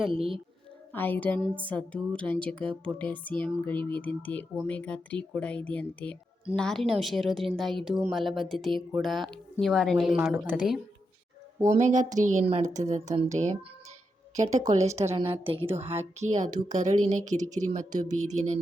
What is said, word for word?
ಇದರಲ್ಲಿ ಐರನ್, ಸತು, ರಂಜಕ, ಪೊಟ್ಯಾಸಿಯಂಗಳಿವೆಯಂತೆ. ಒಮೆಗಾ ತ್ರೀ ಕೂಡ ಇದೆಯಂತೆ. ನಾರಿನಂಶ ಇರೋದ್ರಿಂದ ಇದು ಮಲಬದ್ಧತೆ ಕೂಡ ನಿವಾರಣೆ ಮಾಡುತ್ತದೆ. ಒಮೆಗಾ ತ್ರೀ ಏನು ಮಾಡ್ತದೆ ಅಂತಂದರೆ ಕೆಟ್ಟ ಕೊಲೆಸ್ಟರಾಲ್ನ ತೆಗೆದುಹಾಕಿ ಅದು ಕರುಳಿನ ಕಿರಿಕಿರಿ ಮತ್ತು ಭೇದಿಯನ್ನು